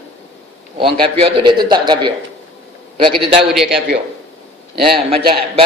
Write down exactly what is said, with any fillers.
Orang kafir tu dia tetap kafir. Kalau kita tahu dia kafir. Ya, macam